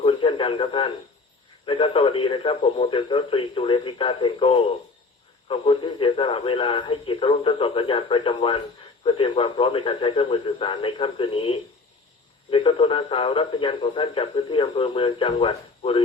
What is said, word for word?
คุณเช่นกันครับท่านนะครับสวัสดีนะครับผมโมเตลสตรีจูเลติกาเทงโกขอบคุณที่เสียสละเวลาให้เกียรติร่วมทดสอบสัญญาณประจำวันเพื่อเตรียมความพร้อมในการใช้เครื่องมือสื่อสารในค่ำคืนนี้ในกรณีสาวรับสัญญาณของท่านจากพื้นที่อำเภอเมืองจังหวัดบุรี